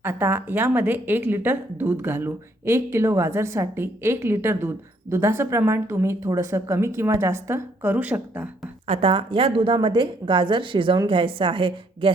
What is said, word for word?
आता यामध्ये एक लिटर दूध घालू. एक किलो गाजरसाठी एक लिटर दूध. दुधाचं प्रमाण तुम्ही थोडंसं कमी किंवा जास्त करू शकता. आता या दुधामध्ये गाजर शिजवून घ्यायचं आहे. गॅस